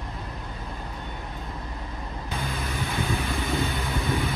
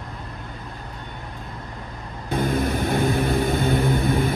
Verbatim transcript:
(no speech)